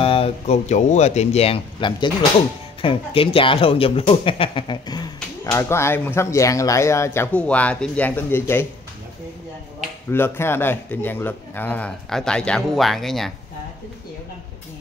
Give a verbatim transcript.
cô chủ tiệm vàng làm chứng luôn. Kiểm tra luôn dùm luôn. Rồi có ai mua sắm vàng lại chợ Phú Hòa, tiệm vàng tên gì chị? Lực ha, đây tiệm vàng Lực à, ở tại chợ Phú Hòa cái nhà.